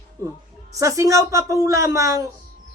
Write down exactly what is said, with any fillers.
Sa singaw pa po lamang